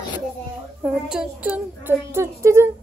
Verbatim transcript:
짠짠 짠짠 짠짠